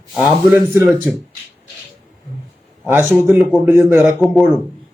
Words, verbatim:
ആംബുലൻസിൽ വെച്ചും ആശുപത്രിയിൽ കൊണ്ടുചെന്ന് ഇറക്കുമ്പോഴും